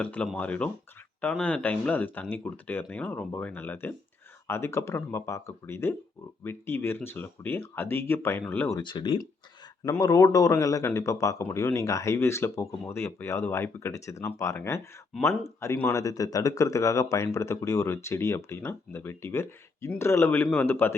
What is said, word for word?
இடத்துல மாறிடும். கரெக்டான டைமில் அது தண்ணி கொடுத்துட்டே இருந்தீங்கன்னா ரொம்பவே நல்லது. அதுக்கப்புறம் நம்ம பார்க்கக்கூடியது வெட்டி வேர்னு சொல்லக்கூடிய அதிக பயனுள்ள ஒரு செடி. நம்ம ரோட்டோரங்களில் கண்டிப்பாக பார்க்க முடியும். நீங்கள் ஹைவேஸில் போகும்போது எப்போயாவது வாய்ப்பு கிடைச்சதுன்னா பாருங்கள். மண் அரிமானத்தை தடுக்கிறதுக்காக பயன்படுத்தக்கூடிய ஒரு செடி அப்படின்னா இந்த வெட்டி வேர். இன்றளவிலுமே வந்து பார்த்திங்கன்னா